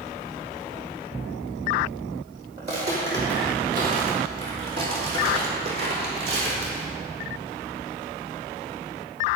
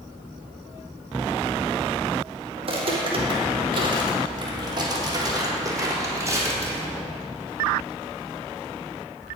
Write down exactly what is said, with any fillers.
(no speech)